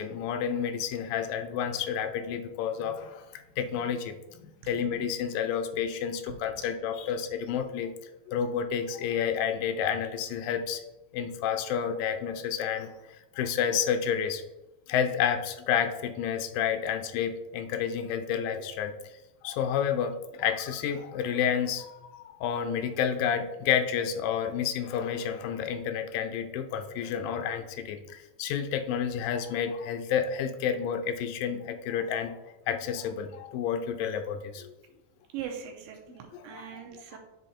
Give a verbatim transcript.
Modern medicine has advanced rapidly because of technology. Telemedicine allows patients to consult doctors remotely. Robotics, A I, and data analysis helps in faster diagnosis and precise surgeries. Health apps track fitness, diet, and sleep, encouraging healthier lifestyle. So, however, excessive reliance on medical gad- gadgets or misinformation from the internet can lead to confusion or anxiety. Still, technology has made health healthcare more efficient, accurate, and accessible. To what you tell about this? Yes, exactly. And